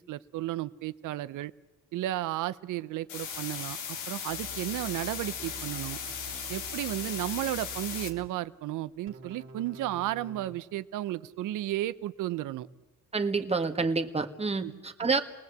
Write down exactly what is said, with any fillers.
சிலர் சொல்லணும் பேச்சாளர்கள், இல்ல ஆசிரியர்களே கூட பண்ணலாம். அப்புறம் அதுக்கு என்ன நடவடிக்கை பண்ணணும்? எப்படி வந்து நம்மளோட பங்கு என்னவா இருக்கணும்? அப்படின்னு சொல்லி கொஞ்சம் ஆரம்ப விஷயத்த அவங்களுக்கு சொல்லியே கூட்டு வந்துரணும். கண்டிப்பாங்க, கண்டிப்பா. ம். ம். அதா